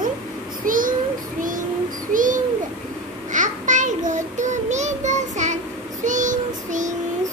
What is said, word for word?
Swing, swing, swing. Up I go to meet the sun. Swing, swing,